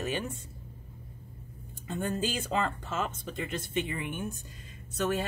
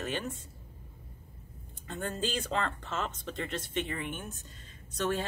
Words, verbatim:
aliens. And then these aren't pops, but they're just figurines. So we have